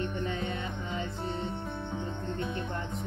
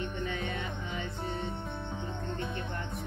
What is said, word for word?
बनाया आज दो तीन दिन के बाद